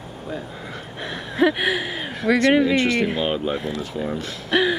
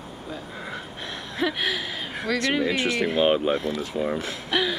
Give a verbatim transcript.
We're gonna Some be interesting wildlife on this farm.